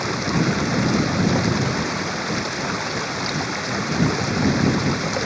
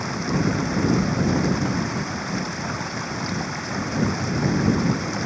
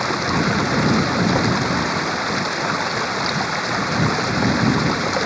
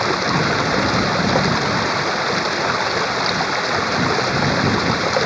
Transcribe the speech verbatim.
(no speech)